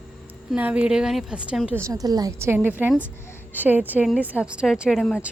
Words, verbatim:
నా వీడియో కానీ first time చూసినట్లయితే లైక్ చేయండి ఫ్రెండ్స్, షేర్ చేయండి, సబ్స్క్రైబ్ చేయడం మర్చిపోకండి.